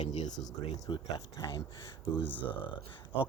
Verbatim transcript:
who's going through tough time, who's uh, all